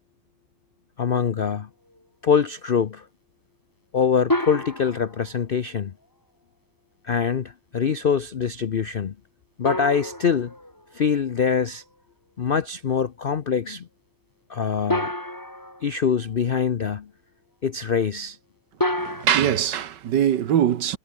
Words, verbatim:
among a Polish group over political representation and resource distribution. But I still feel there's much more complex uh, issues behind uh, its race. Yes, the roots.